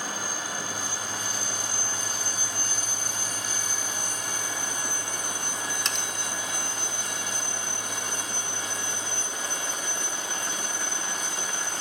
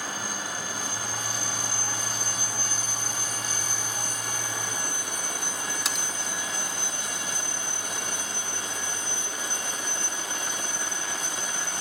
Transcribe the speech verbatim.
(no speech)